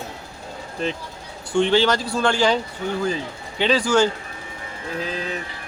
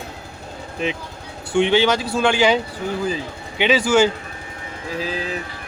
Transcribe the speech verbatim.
ਤੇ ਸੂਈ ਬਈ ਮੱਝ ਸੂਣ ਵਾਲੀ ਆ ਇਹ? ਸੂਈ ਹੋਈ ਹੈ ਜੀ। ਕਿਹੜੇ ਸੂਏ? ਇਹ